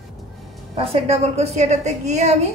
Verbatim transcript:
পাশের ডাবল ক্রোশেটাতে গিয়ে আমি